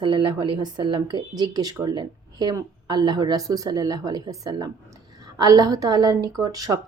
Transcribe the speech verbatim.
সাল্লাল্লাহু আলাইহি ওয়াসাল্লামকে জিজ্ঞেস করলেন, হে আল্লাহর রাসূল সাল্লাল্লাহু আলাইহি ওয়াসাল্লাম, আল্লাহ তাআলার নিকট সব